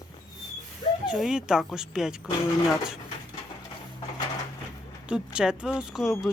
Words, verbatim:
І також п'ять кроленят. Тут четверо, скоро буде